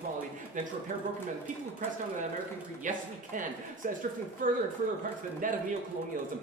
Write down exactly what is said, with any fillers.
quality than to repair broken men. The people who pressed on that American creed, yes we can, says drifting further and further apart to the net of neocolonialism.